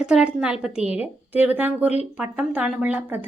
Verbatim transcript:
ആയിരത്തി തൊള്ളായിരത്തി നാൽപ്പത്തി ഏഴ് തിരുവിതാംകൂറിൽ പട്ടം താണുമുള്ള പ്രധാന